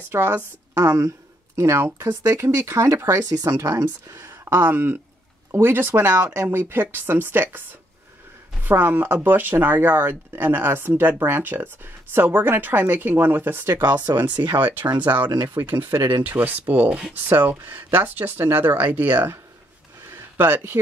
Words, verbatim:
straws, um, you know, because they can be kind of pricey sometimes. Um, we just went out and we picked some sticks from a bush in our yard and uh, some dead branches. So we're going to try making one with a stick also and see how it turns out and if we can fit it into a spool. So that's just another idea. But here